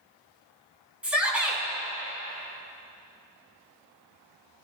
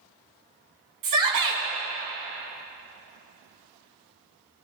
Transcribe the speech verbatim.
Stop it!